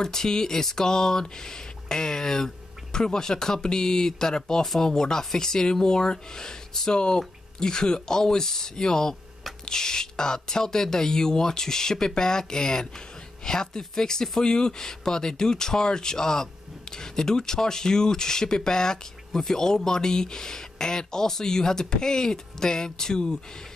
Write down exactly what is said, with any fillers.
warranty is gone, and pretty much a company that I bought from will not fix it anymore. So you could always, you know, uh, tell them that you want to ship it back and have to fix it for you, but they do charge uh, they do charge you to ship it back with your own money, and also you have to pay them to